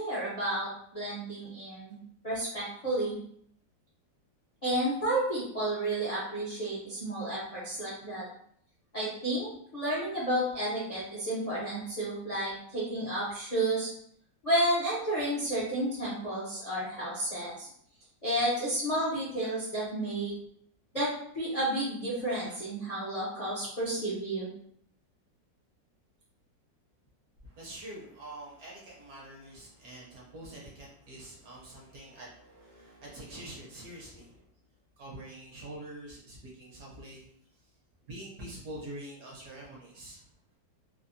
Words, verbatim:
care about blending in respectfully. And Thai people really appreciate small efforts like that. I think learning about etiquette is important too, like taking off shoes when entering certain temples or houses. It's small details that make that be a big difference in how locals perceive you. That's true. Um, etiquette matters, and temples etiquette is um something I I take ser- seriously. Covering shoulders, speaking softly, being peaceful during uh, ceremonies.